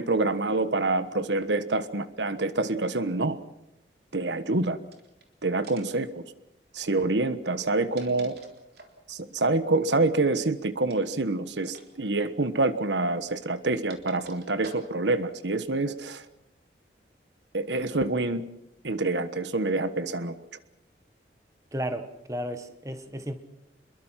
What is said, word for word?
programado para proceder de esta, ante esta situación. No, te ayuda, te da consejos, se orienta, sabe cómo, sabe, sabe qué decirte y cómo decirlos, es, y es puntual con las estrategias para afrontar esos problemas. Y eso es, eso es muy intrigante, eso me deja pensando mucho. Claro, claro, es, es, es